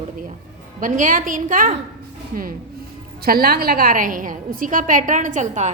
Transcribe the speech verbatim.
छोड़ दिया। बन गया तीन का। हम्म छलांग लगा रहे हैं, उसी का पैटर्न चलता है।